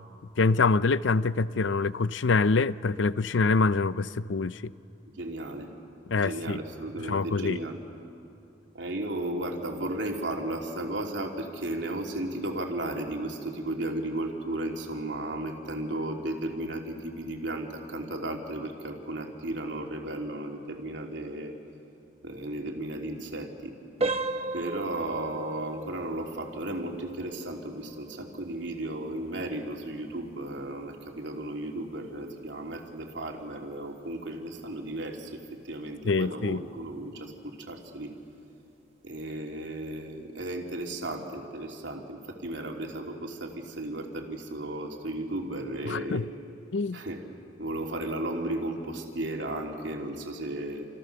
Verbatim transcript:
Piantiamo delle piante che attirano le coccinelle perché le coccinelle mangiano queste pulci. Eh Geniale, sì, facciamo assolutamente così. geniale. Eh, io guarda, vorrei farla sta cosa perché ne ho sentito parlare di questo tipo di agricoltura, insomma, mettendo determinati tipi di piante accanto ad altre perché alcune attirano o repellono determinate, eh, determinati insetti. Però ancora non l'ho fatto, però è molto interessante, ho visto un sacco di video in merito su YouTube, eh, mi è capitato uno youtuber, si chiama Matt the Farmer, o comunque ce ne stanno diversi effettivamente, poi Sì, dopo sì. uno comincia a spulciarseli. E- Ed è interessante, interessante, infatti mi era presa proprio sta fissa di guardarmi sto, sto youtuber e volevo fare la lombricompostiera anche, non so se